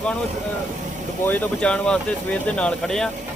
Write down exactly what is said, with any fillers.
ਲੋਕਾਂ ਨੂੰ ਡੁਬੋਏ ਤੋਂ ਬਚਾਉਣ ਵਾਸਤੇ ਸਵੇਰ ਦੇ ਨਾਲ ਖੜੇ ਆ।